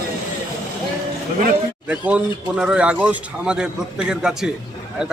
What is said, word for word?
দেখুন, পনেরোই আগস্ট আমাদের প্রত্যেকের কাছে